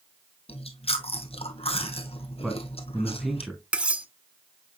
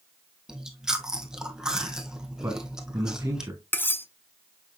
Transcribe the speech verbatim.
But I'm a painter.